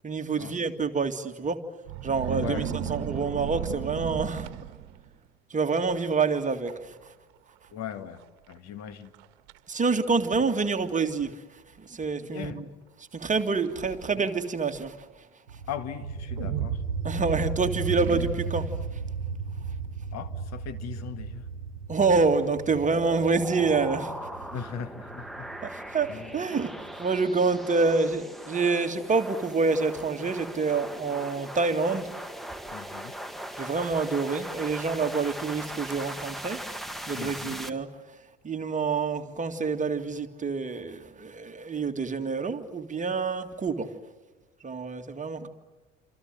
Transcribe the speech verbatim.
Le niveau de vie est un peu bas ici, tu vois. Genre euh, Ouais, deux mille cinq cents euros au Maroc, c'est vraiment. Tu vas vraiment vivre à l'aise avec. ouais, ouais, ouais, j'imagine. Sinon, je compte vraiment venir au Brésil. C'est une, Ok. c'est une très, belle- très, très belle destination. Ah oui, je suis d'accord. Ouais, toi, tu vis là-bas depuis quand? Ah, ça fait dix ans déjà. Oh, donc t'es vraiment brésilien. Moi, je compte. euh, j'ai j'ai pas beaucoup voyagé à l'étranger. J'étais en Thaïlande. Mhm. J'ai vraiment adoré. Et les gens là-bas, les touristes que j'ai rencontrés, les Mhm. Brésiliens, ils m'ont conseillé d'aller visiter Rio de Janeiro ou bien Cuba. Genre, euh, c'est vraiment